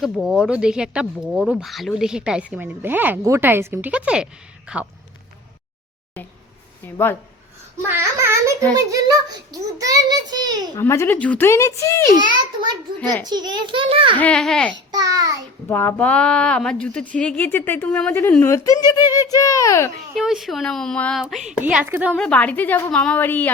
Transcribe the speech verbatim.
বড় দেখে একটা বড় ভালো দেখে একটা আইসক্রিম এনে দেবে, হ্যাঁ গোটা আইসক্রিম, ঠিক আছে? খাও। বল। মা মা আমি তোমার জন্য জুতো এনেছি। আমার জন্য জুতো এনেছি? হ্যাঁ তোমার জুতো ছিঁড়ে গেছে না? হ্যাঁ হ্যাঁ তাই। বাবা আমার জুতো ছিঁড়ে গিয়েছে তাই তুমি আমার জন্য নতুন জুতো এনেছো? কেমন শোনা মামা। এই আজকে তো আমরা বাড়িতে যাবো, মামা বাড়ি।